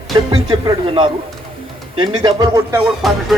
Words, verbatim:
చెప్పింది చెప్పినట్టు విన్నారు. ఎన్ని దెబ్బలు కొట్టినా కూడా పనిష్మెంట్